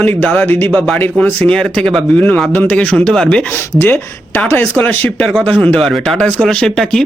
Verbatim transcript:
অনেক দাদা দিদি বা বাড়ির কোনো সিনিয়র থেকে বা বিভিন্ন মাধ্যম থেকে শুনতে পারবে যে টাটা স্কলারশিপটার কথা শুনতে পারবে। টাটা স্কলারশিপটা কি?